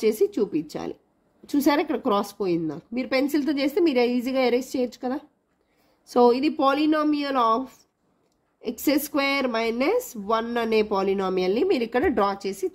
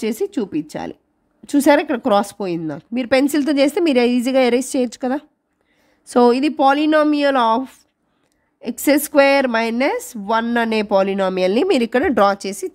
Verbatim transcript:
చేసి చూపించాలి. చూసారా ఇక్కడ క్రాస్ పోయింది నాకు. మీరు పెన్సిల్తో చేస్తే మీరు ఈజీగా ఎరేజ్ చేయొచ్చు కదా. సో ఇది polynomial of X square minus one అనే పాలినామియల్ని మీరు ఇక్కడ డ్రా చేసి